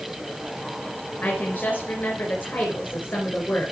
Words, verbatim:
I can just remember the titles of some of the works.